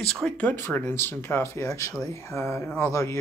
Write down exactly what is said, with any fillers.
It's quite good for an instant coffee, actually, uh, although you